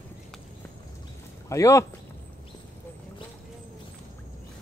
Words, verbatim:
Ayo.